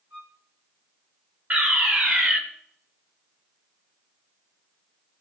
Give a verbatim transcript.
(no speech)